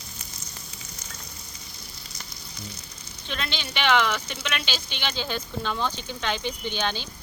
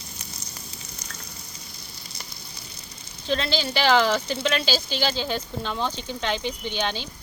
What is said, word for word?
చూడండి ఎంత simple and టేస్టీగా చేసేసుకున్నామో చికెన్ ఫ్రై పీస్ బిర్యానీ.